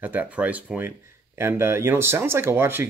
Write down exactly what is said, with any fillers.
at that price point. And, uh, you know, it sounds like a watch you